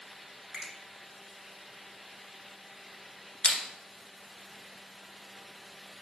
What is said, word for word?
(no speech)